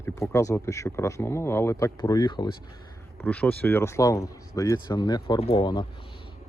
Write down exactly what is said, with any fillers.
і показувати, що краще. Ну, але так проїхались. Пройшовся Ярослав, здається, не фарбована.